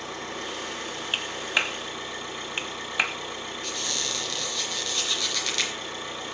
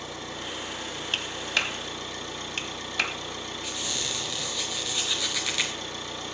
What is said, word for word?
(no speech)